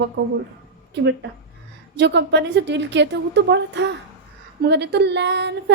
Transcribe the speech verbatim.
को बोल कि बेटा जो कंपनी से डील किए थे वो तो बड़ा था, मगर ये तो लैंड